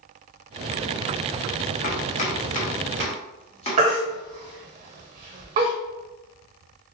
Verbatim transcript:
(no speech)